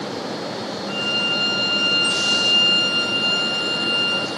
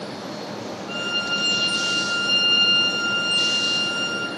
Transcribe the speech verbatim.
(no speech)